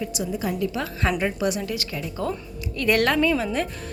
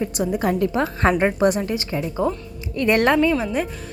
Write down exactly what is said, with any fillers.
Benefits வந்து கண்டிப்பாக hundred percentage கிடைக்கும். இது எல்லாமே வந்து